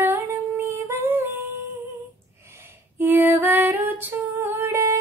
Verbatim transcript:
ప్రాణం నీ వల్లే ఎవరు చూ